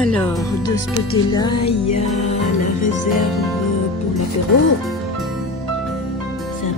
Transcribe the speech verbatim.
Alors, de ce côté-là, il y a la réserve pour l'apéro.